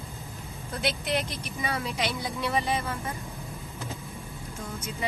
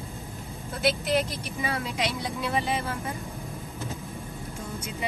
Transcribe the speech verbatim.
तो देखते हैं कि कितना हमें टाइम लगने वाला है वहाँ पर। तो जितना